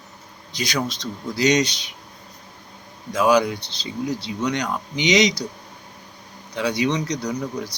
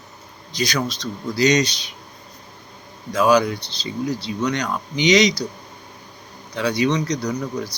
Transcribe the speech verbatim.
যে সমস্ত উপদেশ দেওয়া রয়েছে সেগুলো জীবনে আপনিই তো তারা জীবনকে ধন্য করেছে।